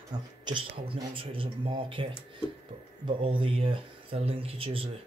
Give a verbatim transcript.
I'm just holding it on so it doesn't mark it, but, but all the, uh, the linkages are